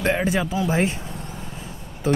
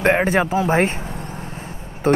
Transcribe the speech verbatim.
बैठ जाता हूँ भाई। तो